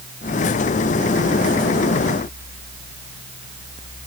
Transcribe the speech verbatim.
(no speech)